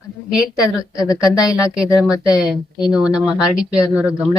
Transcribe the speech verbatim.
ಹೇಳ್ತಾ ಇದ್ರು ಅದು ಕಂದಾಯ ಇಲಾಖೆ ಇದ್ರೆ ಮತ್ತೆ ಏನು ನಮ್ಮ ಆರ್ ಡಿ ಪಿ ಅವ್ರನ್ನವರು ಗಮನ